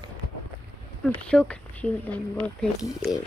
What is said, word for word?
I'm so confused on where Piggy is.